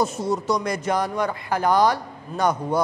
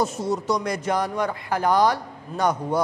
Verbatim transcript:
सूरतों में जानवर हलाल ना हुआ।